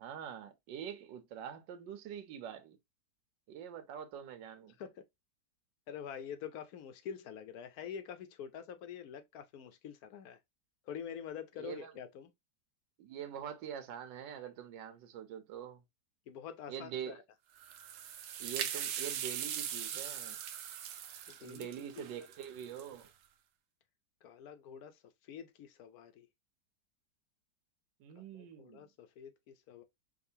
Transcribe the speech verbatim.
हाँ, एक उतरा तो दूसरी की बारी। ये बताओ तो मैं जानूं। अरे भाई ये तो काफी मुश्किल सा लग रहा है है ये काफी छोटा सा पर ये लग काफी मुश्किल सा रहा है। थोड़ी मेरी मदद ये करोगे मैं क्या तुम? ये बहुत ही आसान है अगर तुम ध्यान से सोचो तो। ये बहुत ये आसान डे सा है। ये तुम ये डेली की चीज है। ये तुम डेली डेली की इसे देखते भी हो। काला घोड़ा सफेद की सवारी। काला घोड़ा हम्म। सफेद की सवारी।